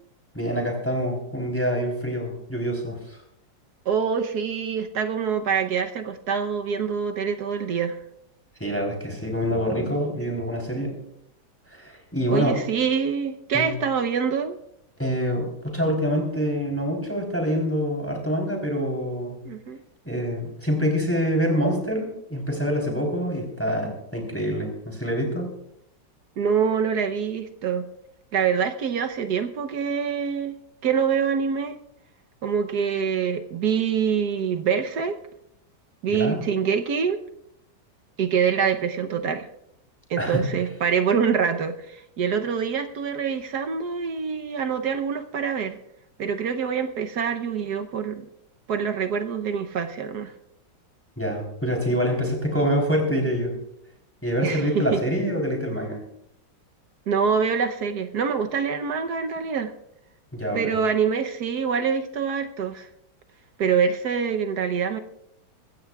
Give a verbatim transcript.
Bien, acá estamos, un día bien frío, lluvioso. Oh, sí, está como para quedarse acostado viendo tele todo el día. Sí, la verdad es que sí, comiendo algo rico y viendo una serie. Y Oye, bueno, sí, ¿qué has estado viendo? eh, pucha, últimamente no mucho, está leyendo harto manga, pero Ujú. eh, siempre quise ver Monster y empecé a verlo hace poco y está, está increíble. No sé si lo he visto. No, no la he visto. La verdad es que yo hace tiempo que, que no veo anime. Como que vi Berserk, vi ¿Ya? Shingeki y quedé en la depresión total. Entonces paré por un rato. Y el otro día estuve revisando y anoté algunos para ver. Pero creo que voy a empezar Yu-Gi-Oh! Por, por los recuerdos de mi infancia nomás. Ya, pucha, sí, igual empezaste como medio fuerte, diría yo. ¿Y de ver si leíste la serie o te leíste el manga? No veo las series. No me gusta leer manga en realidad. Ya, Pero ok. anime sí, igual he visto hartos. Pero verse en realidad me